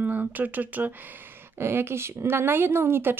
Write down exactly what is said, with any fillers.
no, czy, czy, czy jakieś na, na jedną niteczkę